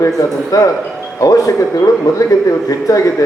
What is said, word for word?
ಬೇಕಾದಂಥ ಅವಶ್ಯಕತೆಗಳು ಮೊದಲಿಗಿಂತ ಇವತ್ತು ಹೆಚ್ಚಾಗಿದೆ.